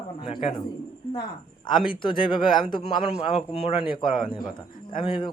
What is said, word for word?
না কেন? আমি তো যেভাবে আমি তো আমার আমার মোড়া নিয়ে করা নিয়ে কথা আমি